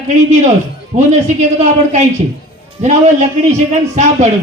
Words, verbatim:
लकड़ी थी रोज वो न सीखे तो आपण काई छे जनाब लकड़ी से कन साफ बड़